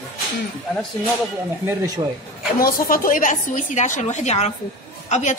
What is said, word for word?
امم نفس النوع بس بيبقى محمر شويه. مواصفاته ايه بقى السويسي ده عشان الواحد يعرفه؟ ابيض